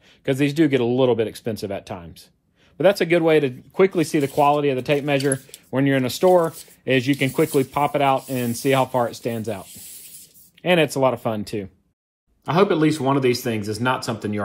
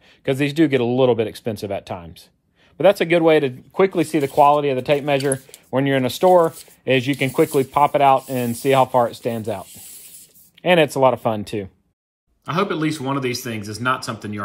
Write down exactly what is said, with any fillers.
because these do get a little bit expensive at times. But that's a good way to quickly see the quality of the tape measure when you're in a store, is you can quickly pop it out and see how far it stands out. And it's a lot of fun too. I hope at least one of these things is not something you're